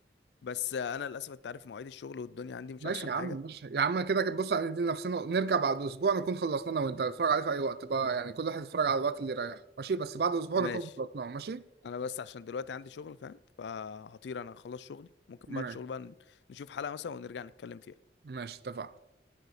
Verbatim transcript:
بس انا للاسف انت عارف مواعيد الشغل والدنيا عندي مش ماشي احسن يا عم، حاجه. ماشي يا عم، كده كده بص هندي نفسنا نرجع بعد اسبوع نكون خلصنا انا وانت، نتفرج عليه في اي وقت بقى يعني، كل واحد يتفرج على الوقت اللي يريح، ماشي، بس بعد اسبوع نكون ماشي. خلصناه، ماشي. انا بس عشان دلوقتي عندي شغل فاهم، فهطير انا اخلص شغلي، ممكن بعد الشغل ماشي. بقى نشوف حلقه مثلا ونرجع نتكلم فيها. ماشي اتفقنا.